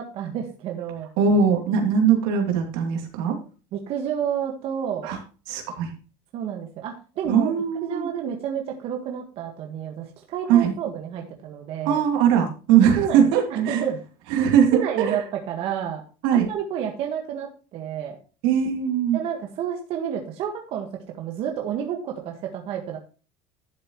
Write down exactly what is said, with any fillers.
あったんですけど、おお、な、何のクラブだったんですか？陸上と、あ、すごい。そうなんですよ。あ、でも陸上でめちゃめちゃ黒くなった後に私機械体操部に入ってたので、ああ、あら。室内室内になったから、あんまりこう焼けなくなって、えー、でなんかそうしてみると小学校の時とかもずっと鬼ごっことかしてたタイプだ